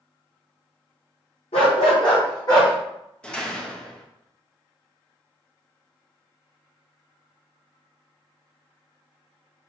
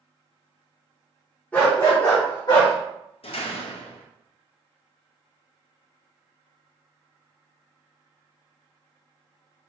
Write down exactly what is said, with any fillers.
(no speech)